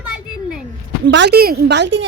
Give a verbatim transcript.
বালতি বালতি